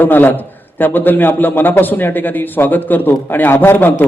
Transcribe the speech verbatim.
आलात त्याबद्दल मी आपलं मनापासून या ठिकाणी स्वागत करतो आणि आभार मानतो.